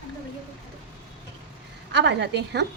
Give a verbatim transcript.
अब आ जाते हैं हम